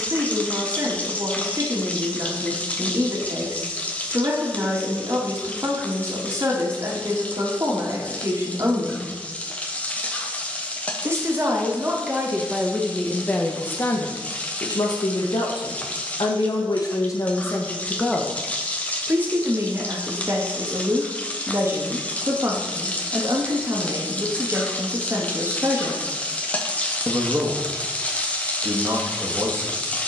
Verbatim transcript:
freezing our sense of what is fittingly language in either case, to recognise in the obvious the functions of the service that it is a pro forma execution only. This desire is not guided by a rigidly invariable standard, which must be adopted, and beyond which there is no incentive to go. Priestly demeanour at its best is aloof, legend, perfunctory, and uncontaminated with suggestions of sensuous pleasure. The rule, do not the voices.